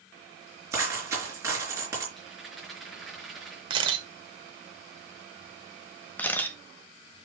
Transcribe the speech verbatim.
(no speech)